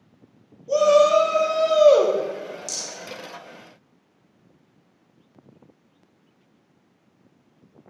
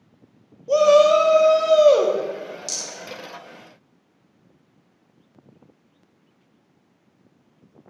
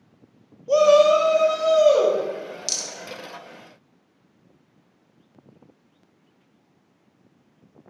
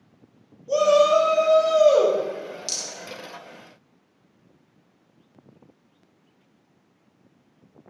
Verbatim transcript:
(no speech)